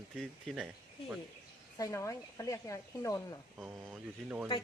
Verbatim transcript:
ที่ที่ไหนที่ไซน้อยเขาเรียกที่นนท์เหรออ๋ออยู่ที่นนท์